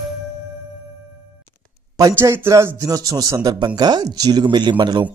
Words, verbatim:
పంచాయతీరాజ్ దినోత్సవం సందర్భంగా జీలుగుమిల్లి మండలం